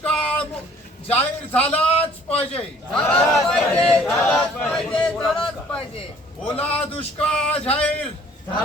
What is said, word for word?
काळ जाहीर झालाच पाहिजे, झालाच पाहिजे, झालाच पाहिजे, झालाच पाहिजे. ओला दुष्काळ जाहीर